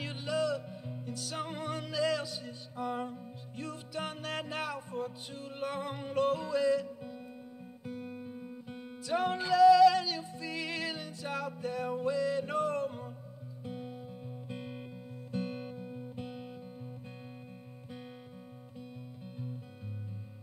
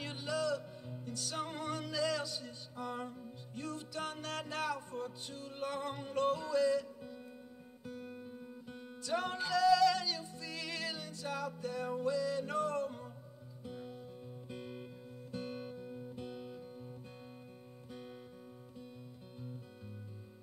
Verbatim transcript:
your love in someone else's arms. You've done that now for too long, Lois. Don't let your feelings out that way no more.